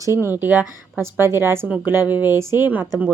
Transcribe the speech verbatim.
నీట్గా పసుపు అది రాసి ముగ్గులు అవి వేసి మొత్తం